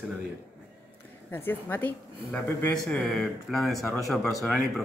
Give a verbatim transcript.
Gracias, Mati. La P P es el Plan de Desarrollo Personal y Profesional.